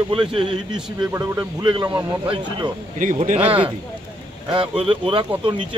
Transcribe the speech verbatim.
বলেছে এডিসি ব্যাপারে, ওটা ভুলে গেলাম, আমার মাথায় ছিল। এটা কি ভোটের রাজনীতি? হ্যাঁ, ওরা কত নিচে